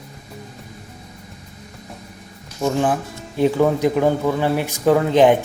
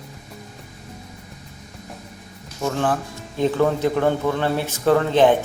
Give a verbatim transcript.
पूर्ण इकडून तिकडून पूर्ण मिक्स करून घ्यायचं.